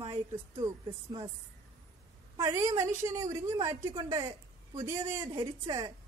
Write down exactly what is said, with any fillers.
ക്രിസ്തു ക്രിസ്മസ്. പഴയ മനുഷ്യനെ ഉരിഞ്ഞു മാറ്റിക്കൊണ്ട് പുതിയവയെ ധരിച്ച്